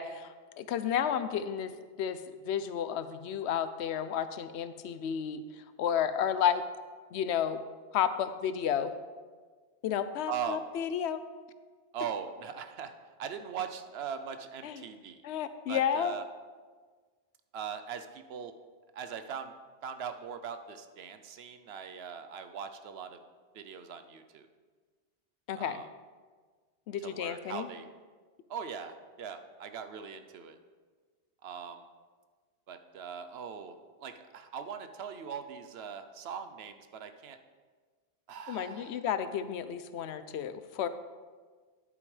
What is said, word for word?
'Cause now I'm getting this this visual of you out there watching MTV or or, like, you know, pop-up video. You know, pop-up Oh. video. Oh, I didn't watch, uh, much MTV, but, Yeah? uh uh, as people as I found found out more about this dance scene, I, uh, I watched a lot of videos on YouTube. Okay. Um, Did to you dance learn how any? they Oh, yeah, yeah, I got really into it. Um, but, uh, oh, like, I wanna tell you all these, uh, song names, but I can't Come on, you you gotta give me at least one or two for